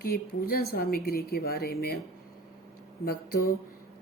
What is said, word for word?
की पूजन सामग्री के बारे में। भक्तों,